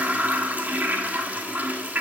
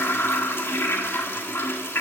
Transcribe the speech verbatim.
(no speech)